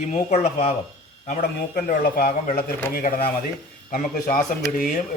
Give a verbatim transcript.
ഈ മൂക്കുള്ള ഭാഗം, നമ്മുടെ മൂക്കിൻ്റെ ഉള്ള ഭാഗം വെള്ളത്തിൽ പൊങ്ങിക്കിടന്നാൽ മതി. നമുക്ക് ശ്വാസം വിടുകയും